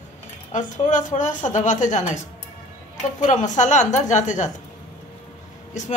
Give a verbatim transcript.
और थोड़ा थोड़ा सा दबाते जाना इसको, तो पूरा मसाला अंदर जाते जाते इसमें